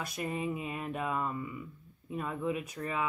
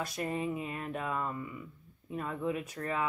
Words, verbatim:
washing, and um, you know, I go to triage.